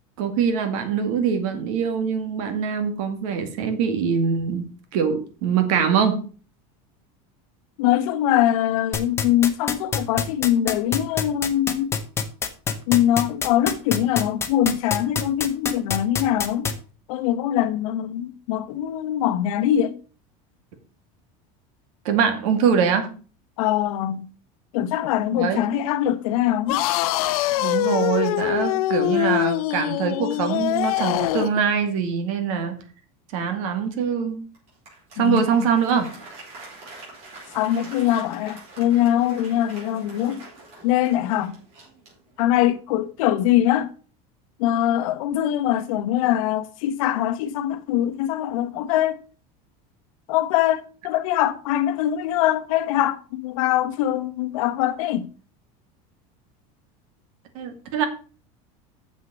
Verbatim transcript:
Có khi là bạn nữ thì vẫn yêu nhưng bạn nam có vẻ sẽ bị kiểu mặc cảm không? Nói chung là ừm, trong suốt cái quá trình đấy ừm, nó cũng có lúc kiểu như là nó buồn chán hay không biết việc nói như nào ấy. Tôi nhớ có một lần nó, nó cũng mỏng nhà đi ấy. Cái bạn ung thư đấy á? Ờ, kiểu chắc là nó buồn Đấy, chán hay áp lực thế nào. đúng rồi, đã kiểu như là cảm thấy cuộc sống nó chẳng có tương lai gì nên là chán lắm chứ. Xong rồi xong sao nữa? Xong nó yêu nhau bạn ạ, yêu nhau yêu nhau yêu nhau yêu lên đại học. Thằng này của kiểu gì nhá, ờ, ung thư nhưng mà kiểu như là chị xạ hóa trị xong các thứ, thế xong lại là ok, ok, tôi vẫn đi học hành các thứ bình thường, lên đại học vào trường đại học luật đi. Thế, thế là